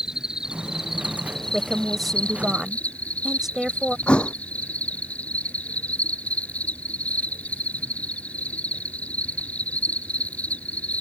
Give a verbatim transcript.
Wickham will soon be gone, and therefore...